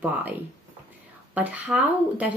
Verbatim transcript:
buy. But how that